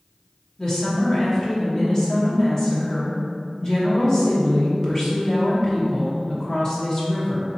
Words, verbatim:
The summer after the Minnesota Massacre, General Sibley pursued our people across this river.